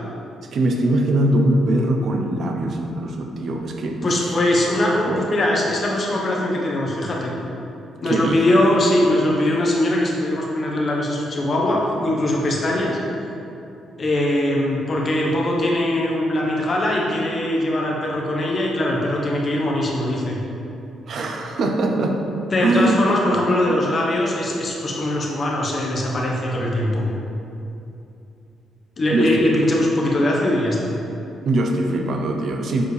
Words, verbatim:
Es que me estoy imaginando un perro con labios incluso, tío. Es que... Pues, pues, una, pues mira, es, es la próxima operación que tenemos, fíjate. Nos lo pidió, sí, nos lo pidió una señora que si queríamos ponerle labios a su chihuahua, o incluso pestañas, eh, porque un poco tiene la Met Gala y quiere llevar al perro con ella, y claro, el perro tiene que ir monísimo, dice. De todas formas, por ejemplo, lo de los labios es, es pues como en los humanos, se eh, desaparece con el tiempo. Le, le, le pinchamos un poquito de ácido y ya está. Yo estoy flipando, tío. Sí.